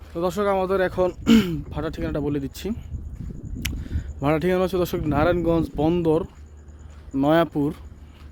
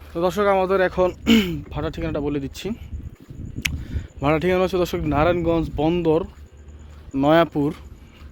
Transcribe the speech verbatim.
তো দর্শক আমাদের এখন ভাড়া ঠিকানাটা বলে দিচ্ছি। ভাড়া ঠিকানা হচ্ছে দর্শক নারায়ণগঞ্জ বন্দর নয়াপুর